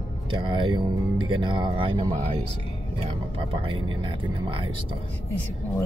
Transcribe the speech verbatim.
Tsaka yung hindi ka nakakain na maayos eh. Kaya magpapakainin natin na maayos to.